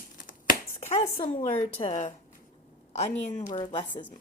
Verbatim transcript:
It's kind of similar to onion where less is more.